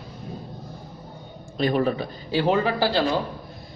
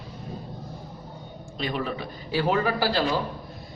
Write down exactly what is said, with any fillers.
এই হোল্ডারটা এই হোল্ডারটা যেন